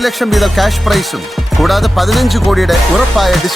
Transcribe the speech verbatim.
ലക്ഷം വീതം ക്യാഷ് പ്രൈസും കൂടാതെ പതിനഞ്ച് കോടിയുടെ ഉറപ്പായ